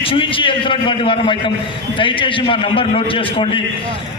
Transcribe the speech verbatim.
చూపించి వెళ్తున్నటువంటి వారం అయితే దయచేసి మా నంబర్ నోట్ చేసుకోండి.